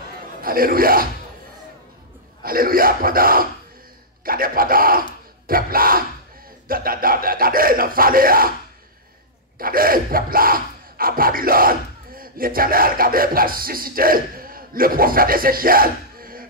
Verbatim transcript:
Alléluia. Alléluia. Pendant, regardez pendant, peuple là, regardez dans la vallée, regardez peuple là, à Babylone, l'Éternel, regardez, pour susciter le prophète Ézéchiel